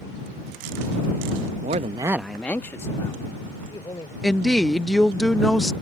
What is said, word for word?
More than that, I am anxious about. Indeed, you'll do no...